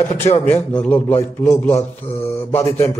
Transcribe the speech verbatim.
hyperthermia, the low blood, low blood uh, body temperature.